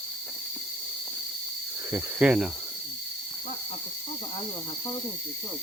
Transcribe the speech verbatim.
很黑呢。那啊，不，好像俺说还差不多是这个。